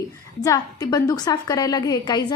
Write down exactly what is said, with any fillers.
जा ती बंदूक साफ करायला घे. काही